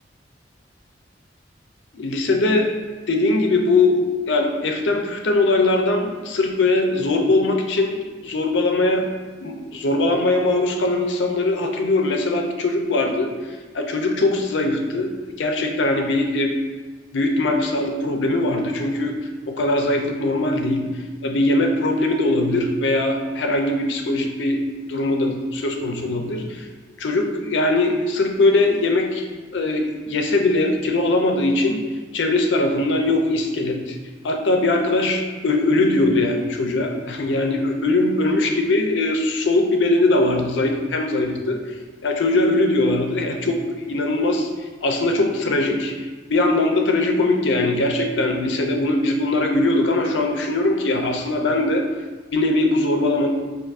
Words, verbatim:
Lisede dediğin gibi bu yani eften püften olaylardan sırf böyle zorba olmak için zorbalamaya zorbalanmaya maruz kalan insanları hatırlıyorum. Mesela bir çocuk vardı. Ya çocuk çok zayıftı. Gerçekten hani bir e, büyük ihtimal bir sağlık problemi vardı. Çünkü o kadar zayıflık normal değil. Ya bir yemek problemi de olabilir veya herhangi bir psikolojik bir durumu da söz konusu olabilir. Çocuk yani sırf böyle yemek e, yese bile kilo alamadığı için çevresi tarafından yok iskelet. Hatta bir arkadaş ö- ölü diyordu yani çocuğa. Yani ö- ölü, ölmüş gibi e, soluk bir bedeni de vardı. Zayıf, hem zayıftı. Yani çocuğa ölü diyorlardı. Yani çok inanılmaz, aslında çok trajik. Bir yandan da trajikomik yani. Gerçekten lisede bunu, biz bunlara gülüyorduk ama şu an düşünüyorum ki ya aslında ben de bir nevi bu zorbalama